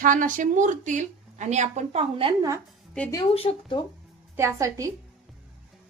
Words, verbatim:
छान असे मुरतील आणि आपण पाहुण्यांना ते देऊ शकतो. त्यासाठी